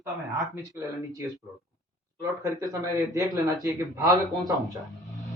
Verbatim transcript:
में आंख मीच के ले लेनी चाहिए। इस प्लॉट को प्लॉट खरीदते समय देख लेना चाहिए कि भाग कौन सा ऊंचा है।